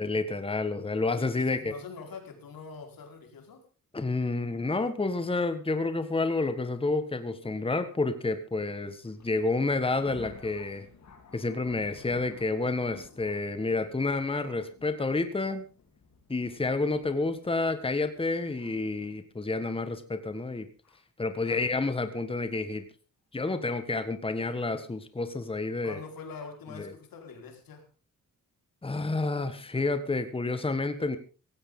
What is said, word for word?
literal, o sea, lo hace así de ¿No se que, enoja que tú no seas religioso? mm, no, pues, o sea, yo creo que fue algo a lo que se tuvo que acostumbrar porque, pues, llegó una edad en la que, que siempre me decía de que, bueno, este, mira, tú nada más respeta ahorita y si algo no te gusta, cállate y pues ya nada más respeta, ¿no? Y, pero pues ya Claro. llegamos al punto en el que dije, yo no tengo que acompañarla a sus cosas ahí ¿Cuándo de, fue la última vez que de... fuiste a la iglesia? Ah, fíjate, curiosamente.